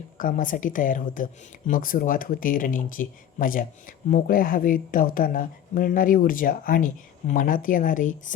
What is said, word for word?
कामासाठी तयार होतं. मग सुरुवात होते रनिंगची मजा. मोकळ्या हवेत धावताना मिळणारी ऊर्जा आणि मनात येणारे